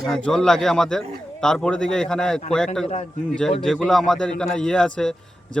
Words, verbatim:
জল লাগে আমাদের। তারপরে দিকে এখানে কয়েকটা যেগুলো আমাদের এখানে ইয়ে আছে, যে